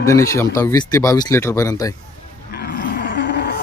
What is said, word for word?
देण्याची क्षमता वीस ते बावीस लिटर पर्यंत आहे.